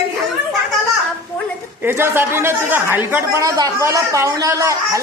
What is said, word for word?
याच्यासाठी ना तुझा हलकटपणा दाखवायला पाहुण्याला